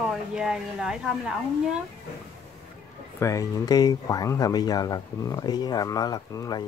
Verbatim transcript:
Rồi về rồi lại thăm là ông không nhớ. Về những cái khoản là bây giờ là cũng ý em nói là cũng là